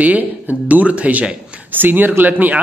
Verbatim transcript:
તે દૂર થઈ જાય. સિનિયર ક્લર્કની આ